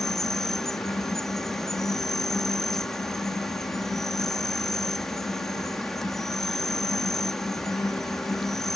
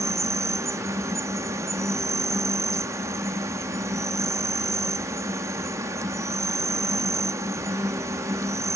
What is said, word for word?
(no speech)